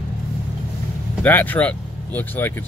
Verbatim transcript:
That truck looks like it's